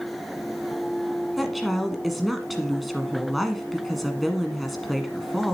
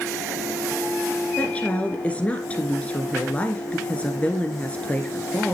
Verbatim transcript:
That child is not to lose her whole life because a villain has played her fault.